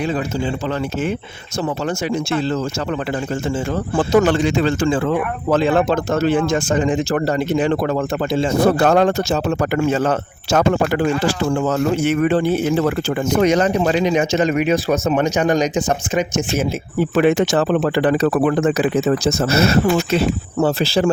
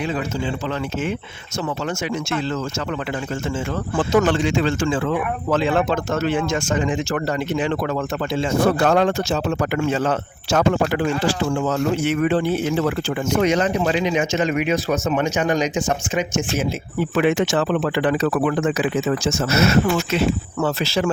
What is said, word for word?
నీళ్ళు కడుతున్నాను పొలానికి. సో మా పొలం సైడ్ నుంచి వీళ్ళు చేపలు పట్టడానికి వెళ్తున్నారు. మొత్తం నలుగురు అయితే వెళ్తున్నారు. వాళ్ళు ఎలా పడతారు, ఏం చేస్తారు అనేది చూడడానికి నేను కూడా వాళ్ళతో పాటు వెళ్ళాను. సో గాలాలతో చేపలు పట్టడం ఎలా, చేపలు పట్టడం ఇంట్రెస్ట్ ఉన్న వాళ్ళు ఈ వీడియోని ఎండ్ వరకు చూడండి. సో ఇలాంటి మరిన్ని న్యాచురల్ వీడియోస్ కోసం మన ఛానల్ అయితే సబ్స్క్రైబ్ చేసేయండి. ఇప్పుడైతే చేపలు పట్టడానికి ఒక గుంట దగ్గరికి అయితే వచ్చేసాము. ఓకే, మా ఫిషర్